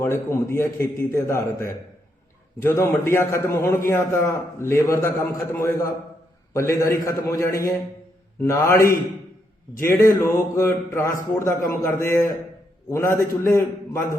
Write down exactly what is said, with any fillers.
ਵਾਲੇ ਘੁੰਮਦੀ ਹੈ ਖੇਤੀ ਤੇ ਆਧਾਰਿਤ ਹੈ। ਜਦੋਂ ਮੰਡੀਆਂ ਖਤਮ ਹੋਣਗੀਆਂ ਤਾਂ ਲੇਬਰ ਦਾ ਕੰਮ ਖਤਮ ਹੋਏਗਾ, ਪੱਲੇਦਾਰੀ ਖਤਮ ਹੋ ਜਾਣੀ ਹੈ। ਨਾਲ ਹੀ ਜਿਹੜੇ ਲੋਕ ਟਰਾਂਸਪੋਰਟ ਦਾ ਕੰਮ ਕਰਦੇ ਹੈ ਉਹਨਾਂ ਦੇ ਚੁੱਲ੍ਹੇ ਬੰਦ